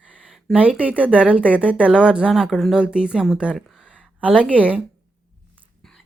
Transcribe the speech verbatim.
Night అయితే ధరలు తెగితే తెల్లవారుజామున అక్కడ ఉండేవాళ్ళు తీసి అమ్ముతారు. అలాగే